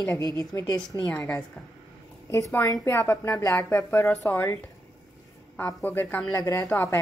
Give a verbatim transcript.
लगेगी, इसमें टेस्ट नहीं आएगा इसका। इस पॉइंट पे आप अपना ब्लैक पेपर और सॉल्ट आपको अगर कम लग रहा है तो आप